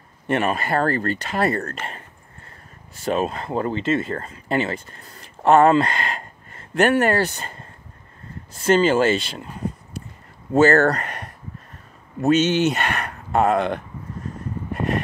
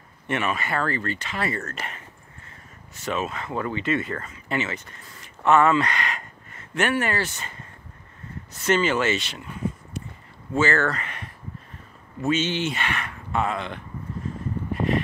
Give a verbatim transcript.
you know, Harry retired. So what do we do here? Anyways, um, then there's simulation, where we uh,